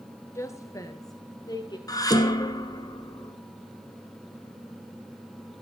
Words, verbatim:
Just fence. Take it.